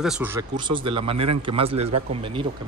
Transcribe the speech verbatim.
de sus recursos de la manera en que más les va a convenir o que